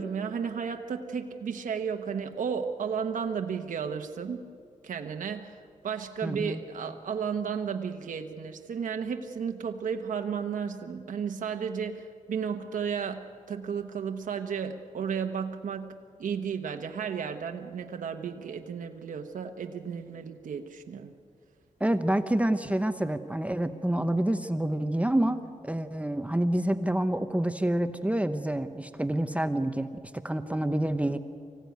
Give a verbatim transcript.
Ya hani hayatta tek bir şey yok. Hani o alandan da bilgi alırsın kendine. Hı Başka hı. bir a- alandan da bilgi edinirsin. Yani hepsini toplayıp harmanlarsın. Hani sadece bir noktaya takılı kalıp sadece oraya bakmak iyi değil bence. Her yerden ne kadar bilgi edinebiliyorsa edinilmeli diye düşünüyorum. Evet, belki de hani şeyden sebep, hani evet bunu alabilirsin bu bilgiyi ama e, hani biz hep devamlı okulda şey öğretiliyor ya bize, işte bilimsel bilgi, işte kanıtlanabilir bilgi